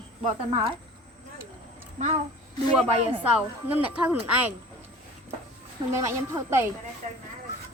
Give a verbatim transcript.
Bỏ tay máu ấy. Mau. Đùa bày ở sầu. Nhưng mẹ thaoខ្លួនឯង Mình mẹ nhâm thao tỉ.